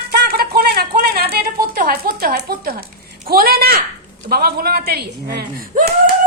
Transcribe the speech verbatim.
টাকাটা খোলে না খোলে না, এটা পড়তে হয় পড়তে হয় পড়তে হয়, খোলে না তো বাবা বলো না তেরি।